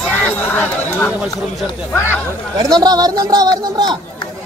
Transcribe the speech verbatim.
മത്സരം ചേർത്ത് വരുന്നുണ്ടാ വരുന്നുണ്ടാ വരുന്നുണ്ടാ